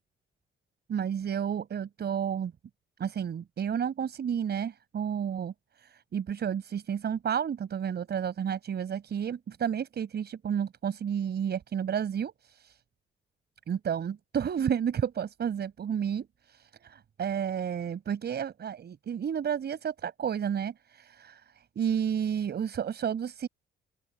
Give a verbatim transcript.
Mas eu, eu tô, assim, eu não consegui, né, o, ir pro show de System em São Paulo, então tô vendo outras alternativas aqui. Também fiquei triste por não conseguir ir aqui no Brasil, então tô vendo o que eu posso fazer por mim. É, porque ah, ir ir no Brasil ia ser outra coisa, né? E o show, o show do System.